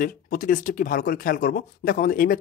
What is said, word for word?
প্রতিটি স্টেপ কি ভালো করে খেয়াল করব। দেখো আমাদের এই